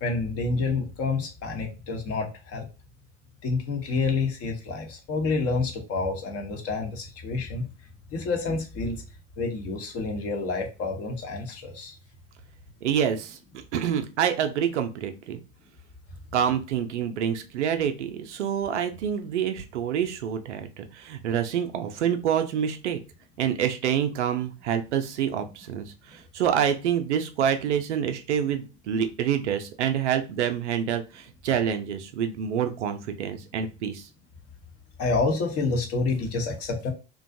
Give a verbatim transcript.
When danger comes, panic does not help. Thinking clearly saves lives. Mowgli learns to pause and understand the situation. These lessons feels very useful in real life problems and stress. Yes, I agree completely. Calm thinking brings clarity. So I think the stories show that rushing often cause mistake and staying calm help us see options. So I think this quiet lesson stay with le- readers and help them handle challenges with more confidence and peace. I also feel the story teaches acceptance.